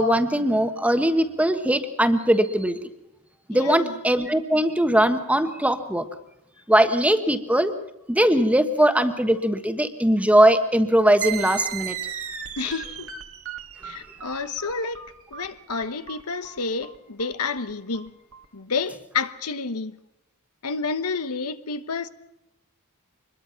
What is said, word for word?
One thing more, early people hate unpredictability. They want everything to run on clockwork. While late people, they live for unpredictability. They enjoy improvising last minute. Also, like when early people say they are leaving, they actually leave. And when the late people